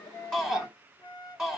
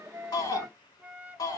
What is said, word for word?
(no speech)